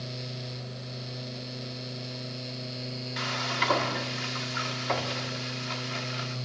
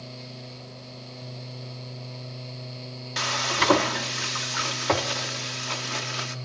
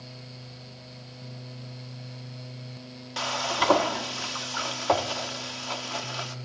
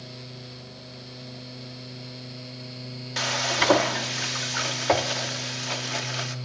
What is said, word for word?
(no speech)